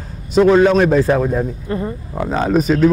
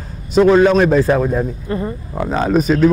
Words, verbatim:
Soko lango e ba isa ko dami. Mhm. Na lo se